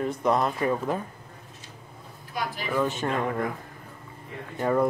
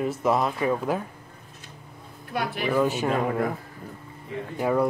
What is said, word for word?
There's the Hawk right over there. Come on, Jake. Really sure. Yeah, yeah, really.